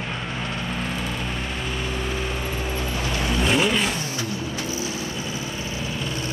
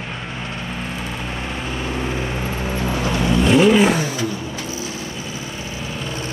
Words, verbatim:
(no speech)